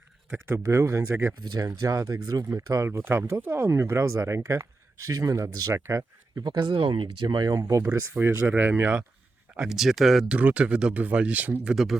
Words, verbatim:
tak to był, więc jak ja powiedziałem, dziadek, zróbmy to albo tamto, to on mnie brał za rękę, szliśmy nad rzekę i pokazywał mi, gdzie mają bobry swoje żeremia, a gdzie te druty wydobywaliśmy, wydobywaliśmy